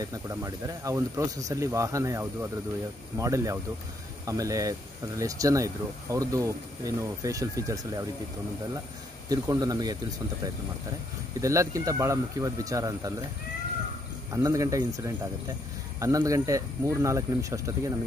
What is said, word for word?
ಪ್ರಯತ್ನ ಕೂಡ ಮಾಡಿದ್ದಾರೆ. ಆ ಒಂದು ಪ್ರೋಸೆಸ್ಸಲ್ಲಿ ವಾಹನ ಯಾವುದು, ಅದರದ್ದು ಮಾಡೆಲ್ ಯಾವುದು, ಆಮೇಲೆ ಅದರಲ್ಲಿ ಎಷ್ಟು ಜನ ಇದ್ದರು, ಅವ್ರದ್ದು ಏನು ಫೇಶಿಯಲ್ ಫೀಚರ್ಸಲ್ಲಿ ಯಾವ ರೀತಿ ಇತ್ತು ಅನ್ನೋದೆಲ್ಲ ತಿಳ್ಕೊಂಡು ನಮಗೆ ತಿಳಿಸುವಂಥ ಪ್ರಯತ್ನ ಮಾಡ್ತಾರೆ. ಇದೆಲ್ಲದಕ್ಕಿಂತ ಭಾಳ ಮುಖ್ಯವಾದ ವಿಚಾರ ಅಂತಂದರೆ ಹನ್ನೊಂದು ಗಂಟೆ ಇನ್ಸಿಡೆಂಟ್ ಆಗುತ್ತೆ. ಹನ್ನೊಂದು ಗಂಟೆ ಮೂರು ನಾಲ್ಕು ನಿಮಿಷ ಅಷ್ಟೊತ್ತಿಗೆ ನಮಗೆ